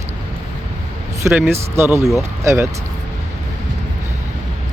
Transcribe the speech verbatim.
Süremiz daralıyor. Evet.